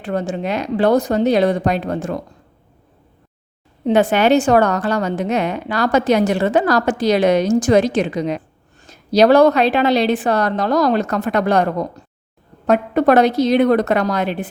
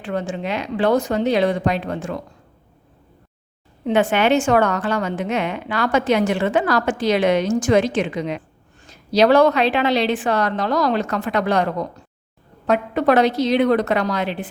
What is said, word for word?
வந்துருங்க. ப்ளவுஸ் வந்து எழுபது பாயிண்ட் வந்துடும். இந்த சாரீஸோட அகலம் வந்துங்க நாற்பத்தி அஞ்சுலேருந்து நாற்பத்தி ஏழு இன்ச் வரைக்கும் இருக்குங்க. எவ்வளோ ஹைட்டான லேடிஸாக இருந்தாலும் அவங்களுக்கு கம்ஃபர்டபுளாக இருக்கும். பட்டு புடவைக்கு ஈடு கொடுக்குற மாதிரி டிசைன்